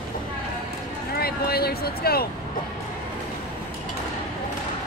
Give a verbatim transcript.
All right, boilers, let's go.